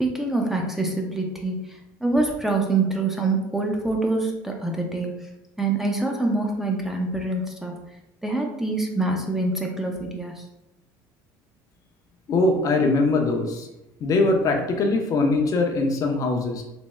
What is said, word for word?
Speaking of accessibility, I was browsing through some old photos the other day and I saw some of my grandparents' stuff. They had these massive encyclopedias. Oh, I remember those. They were practically furniture in some houses.